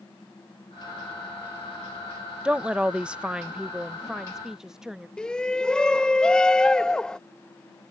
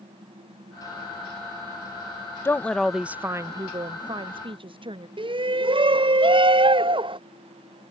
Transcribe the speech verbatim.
Don't let all these fine people and fine speeches turn your...